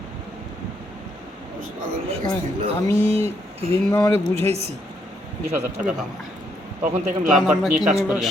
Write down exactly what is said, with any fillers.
আমি রিং মামারে বুঝাইছি বিশ হাজার টাকা দাম, তখন থেকে আমি লাভ নিয়ে কাজ করি।